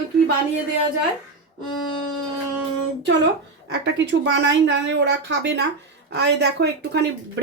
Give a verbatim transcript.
কি বানিয়ে দেওয়া যায়, চলো একটা কিছু বানাই, না ওরা খাবে না। আর দেখো একটুখানি